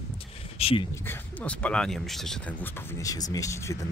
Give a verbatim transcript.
silnik. No spalanie, myślę, że ten wóz powinien się zmieścić w jeden